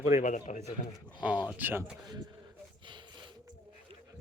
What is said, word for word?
করে এই বাজারটা হয়েছে এখানে। আচ্ছা।